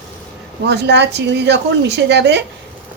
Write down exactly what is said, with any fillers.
মশলা চিংড়ি যখন মিশে যাবে